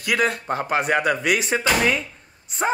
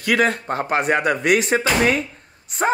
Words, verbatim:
Aqui, né? Pra rapaziada ver e você também sabe.